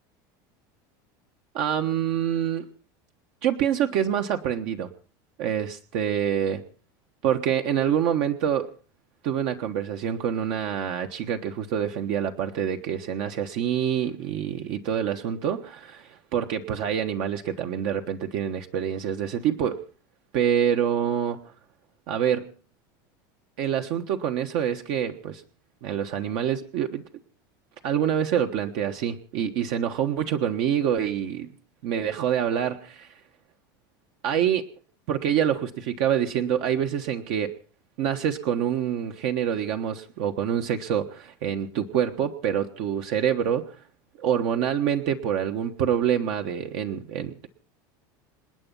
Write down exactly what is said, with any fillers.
Am, yo pienso que es más aprendido. Este, porque en algún momento tuve una conversación con una chica que justo defendía la parte de que se nace así y, y todo el asunto, porque pues hay animales que también de repente tienen experiencias de ese tipo. Pero, a ver, el asunto con eso es que, pues, en los animales, alguna vez se lo planteé así y, y se enojó mucho conmigo y me dejó de hablar. Hay, porque ella lo justificaba diciendo, hay veces en que naces con un género, digamos, o con un sexo en tu cuerpo, pero tu cerebro, hormonalmente, por algún problema de, en, en